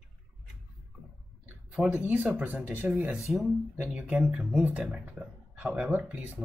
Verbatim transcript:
For the ease of presentation, we assume then you can remove them at will. However, please note